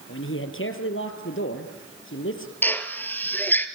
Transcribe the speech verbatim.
When he had carefully locked the door, he lifted...